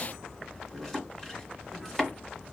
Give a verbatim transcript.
(no speech)